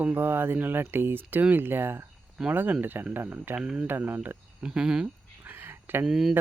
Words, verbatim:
ുമ്പോൾ അതിനുള്ള ടേസ്റ്റും ഇല്ല. മുളകുണ്ട് രണ്ടെണ്ണം രണ്ടെണ്ണം ഉണ്ട് രണ്ട്